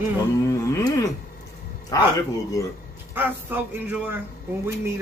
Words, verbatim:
Mm. Mm-hmm. Ah, this was good. I so enjoy when we meet